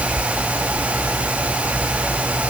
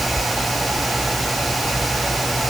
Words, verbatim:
(no speech)